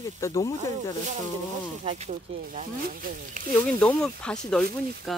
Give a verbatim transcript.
너무 잘 자랐어. 그 사람들이 훨씬 잘 키우지. 나는 응? 완전히. 여긴 너무 밭이 넓으니까.